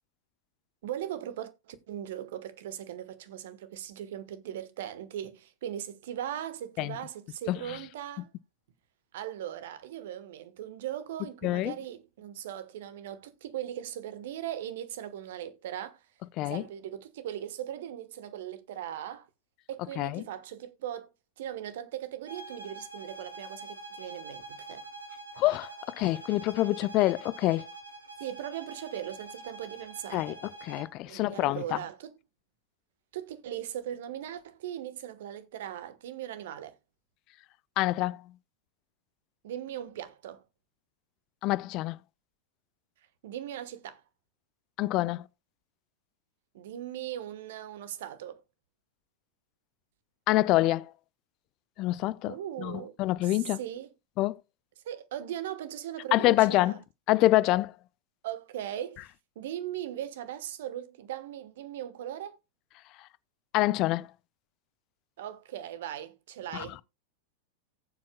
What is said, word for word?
Volevo proporti un gioco perché lo sai che noi facciamo sempre questi giochi un po' divertenti. Quindi se ti va, se ti va, Senti, se sei giusto. pronta. Allora, io avevo in mente un gioco in cui Ok, magari, non so, ti nomino tutti quelli che sto per dire e iniziano con una lettera. ok, Esempio, ti dico tutti quelli che sto per dire iniziano con la lettera A e quindi ti ok, faccio tipo, ti nomino tante categorie e tu mi devi rispondere con la prima cosa che ti viene in mente. Uh, ok, quindi proprio a bruciapelo. Ok, Sì, proprio a bruciapelo, senza il tempo di pensare. ok, ok, ok, sono Quindi allora, pronta. tu- tutti quelli che sto per nominarti iniziano con la lettera A. Dimmi un animale, Anatra, dimmi un piatto, Amatriciana, dimmi una città, Ancona, dimmi un- uno stato. Anatolia. È uno stato? No, Uh, è una provincia? sì. Oh. Sì, oddio no, penso sia una Azerbaijan, provincia. Azerbaijan, Ok. Dimmi invece adesso l'ultimo, dammi, dimmi un colore. arancione. Ok, vai, ce l'hai.